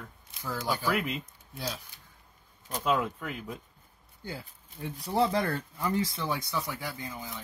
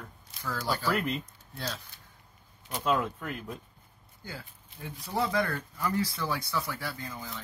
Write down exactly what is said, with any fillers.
for like a freebie. A, yeah. Well, it's not really free, but yeah, it's a lot better. I'm used to like stuff like that being only like